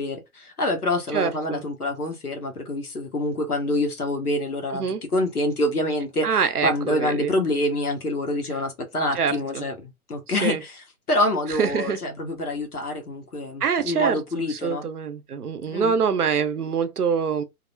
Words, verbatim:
Vabbè, però sta cosa qua m'ha dato Certo. un po' la conferma, perché ho visto che comunque quando io stavo bene loro eran Mh-mh. tutti contenti. Ovviamente Ah, quando ecco avevan dei vedi. problemi anche loro dicevano: "Aspetta un attimo", Certo. cioè okay, Sì. però in modo cioè proprio per aiutare comunque Eh in modo certo, pulito, no? assolutamente. Mh-mh. No, Mh. no, ma è molto